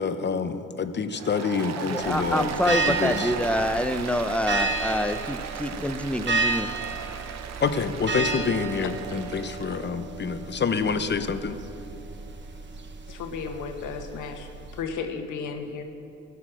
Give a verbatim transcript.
uh, um, a deep study into the. I, I'm sorry about that, dude. Uh, I didn't know. Uh, uh, keep, keep, continue, continue. Okay. Well, thanks for being here, and thanks for um, being. A, somebody, you want to say something? Thanks for being with us, Mash. Appreciate you being here.